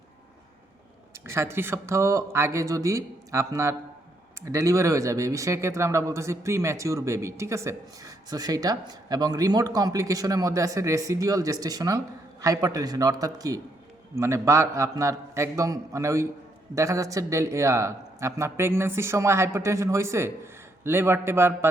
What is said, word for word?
সাঁত্রিশ সপ্তাহ আগে যদি আপনার ডেলিভারি হয়ে যাবে বেবি, সেক্ষেত্রে আমরা বলতেছি প্রি ম্যাচিউর বেবি, ঠিক আছে। সো সেইটা, এবং রিমোট কমপ্লিকেশনের মধ্যে আছে রেসিডিউয়াল জেস্টেশনাল হাইপারটেনশন, অর্থাৎ কি মানে বার আপনার একদম মানে ওই দেখা যাচ্ছে আপনার প্রেগনেন্সির সময় হাইপারটেনশন হয়েছে, লেবার টেবার